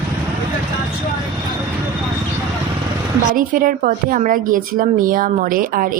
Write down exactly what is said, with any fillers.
বাড়ি ফেরার পথে আমরা গিয়েছিলাম মিয়া মোড়ে, আর